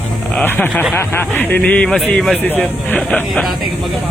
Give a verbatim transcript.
Inihimasi-masi sir. Dati kumbaga